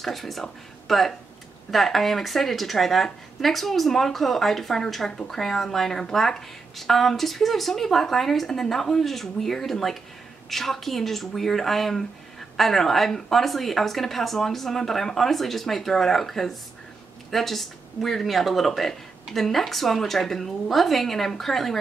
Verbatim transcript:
scratch myself. But that I am excited to try that. The next one was the Monoco Eye Definer Retractable Crayon Liner in black. Um, just because I have so many black liners, and then that one was just weird and like chalky and just weird. I am, I don't know, I'm honestly, I was going to pass it along to someone, but I honestly just might throw it out because that just weirded me out a little bit. The next one, which I've been loving and I'm currently